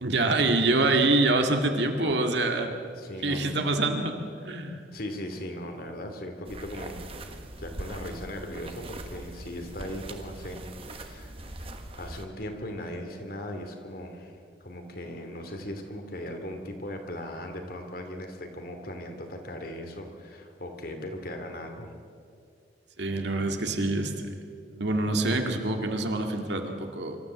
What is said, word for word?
Ya, y lleva ahí ya bastante tiempo, o sea, Sí, ¿qué, qué está no. pasando? Sí, sí, sí, no, la verdad soy un poquito como ya con la risa nerviosa porque sí está ahí como hace, hace un tiempo y nadie dice nada y es como, como que no sé si es como que hay algún tipo de plan, de pronto alguien esté como planeando atacar eso o qué, pero que hagan algo. Sí, la verdad es que sí, este, bueno, no sé, que supongo que no se van a filtrar tampoco